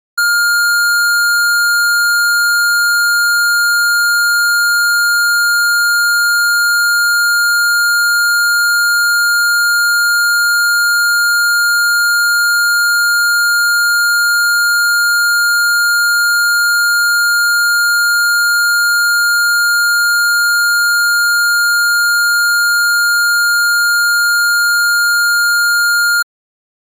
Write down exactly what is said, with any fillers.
(no speech)